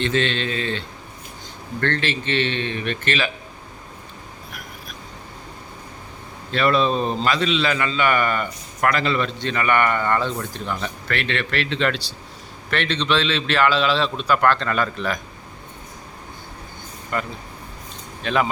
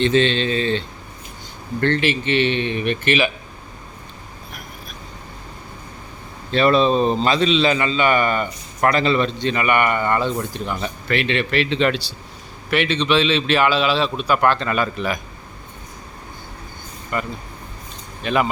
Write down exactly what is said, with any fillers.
இது பில்டிங்க்கு கீழே எவ்வளோ மதிலில் நல்லா படங்கள் வரைஞ்சி நல்லா அழகுபடுத்தியிருக்காங்க. பெயிண்ட்டு பெயிண்ட்டுக்கு அடித்து பெயிண்ட்டுக்கு பதில் இப்படி அழகு அழகாக கொடுத்தா பார்க்க நல்லா இருக்குல்ல பாருங்கள். எல்லாம்